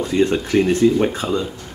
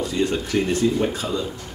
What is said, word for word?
See, it's a clean, you see, white color.